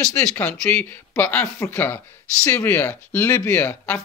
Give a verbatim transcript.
just this country, but Africa, Syria, Libya, Afghanistan.